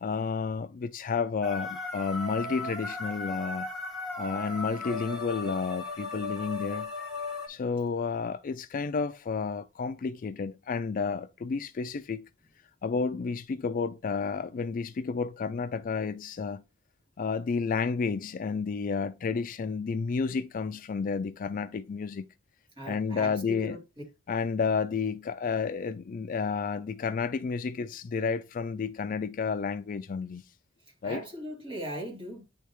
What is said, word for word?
uh, which have uh, uh, multi-traditional uh, uh, and multilingual uh, people living there. So uh, it's kind of uh, complicated. And uh, to be specific about, we speak about uh, when we speak about Karnataka, it's uh, uh, the language and the uh, tradition, the music comes from there, the Carnatic music, A- and uh, the Absolutely. and uh, the Ka- uh, uh, the Carnatic music is derived from the Kannadica language only, right? Absolutely, I do.